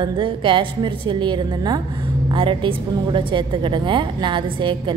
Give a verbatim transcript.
வந்து காஷ்மீர் சில்லி இருந்துன்னா அரை டீஸ்பூன் கூட சேர்த்துக்கிடுங்க. நான் அது சேர்க்கல.